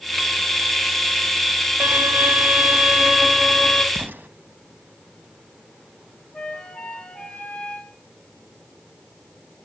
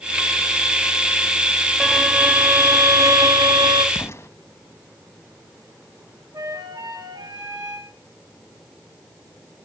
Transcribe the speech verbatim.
(no speech)